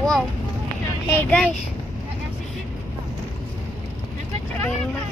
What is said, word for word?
Wow. Hey guys. Ada yang